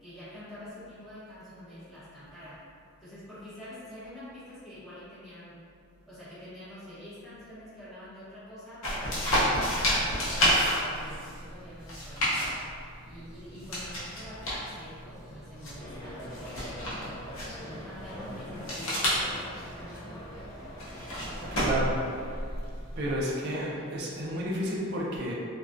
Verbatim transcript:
ella cantaba ese tipo de canciones, las cantara. Entonces, porque quizás si habían artistas que igual tenían, o sea, que tenían, no sé, diez canciones que hablaban de otra cosa, y, y, y cuando se estaba haciendo, claro, pero es que es, es muy difícil porque